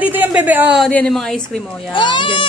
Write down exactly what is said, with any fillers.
Dito yung bebe, oh, diyan yung mga ice cream, oh, yan. Diyan.